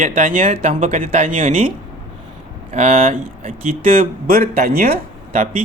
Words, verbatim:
Ayat tanya tambah kata tanya ni, uh, kita bertanya tapi